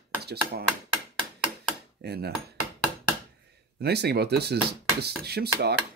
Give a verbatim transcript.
it's just fine. And uh, the nice thing about this is this shim stock